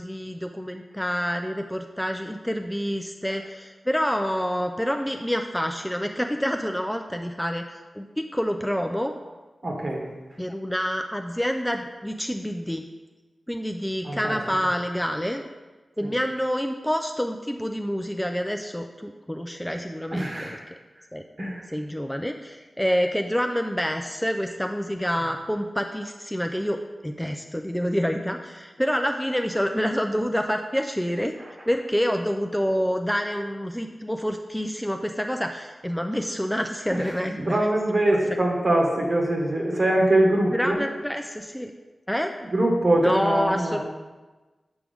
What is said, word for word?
documentari, reportage, interviste, però, però mi, mi affascina. Mi è capitato una volta di fare un piccolo promo Ok, per una azienda di C B D, quindi di canapa fantastico. legale, e mi Sì. hanno imposto un tipo di musica che adesso tu conoscerai sicuramente perché sei, sei giovane, eh, che è drum and bass, questa musica pompatissima che io detesto, ti devo dire la verità, però alla fine mi sono- me la sono dovuta far piacere perché ho dovuto dare un ritmo fortissimo a questa cosa e mi ha messo un'ansia tremenda Drum and questa bass, cosa. fantastica, sì, sì. Sai anche il Drum gruppo? and bass, sì. Eh? Gruppo No, della... assolutamente.